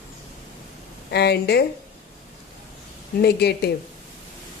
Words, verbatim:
and negative.